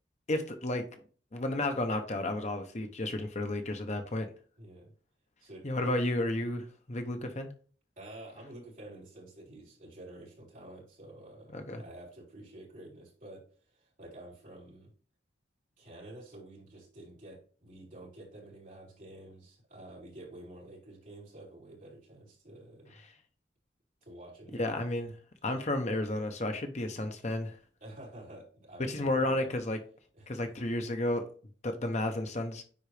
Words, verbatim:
If the, like when the Mavs got knocked out, I was obviously just rooting for the Lakers at that point. Yeah. So Yeah, what about you? Are you a big Luka fan? uh, I'm a Luka fan in the sense that he's a generational talent, so uh, I Okay. have to appreciate greatness. But like I'm from Canada, so we just didn't get we don't get that many Mavs games. Uh, we get way more Lakers games, so I have a way better chance to to watch and Yeah, I enjoy. mean, I'm from Arizona, so I should be a Suns fan, I which is mean, more ironic because like because like three years ago, the, the Mavs and Suns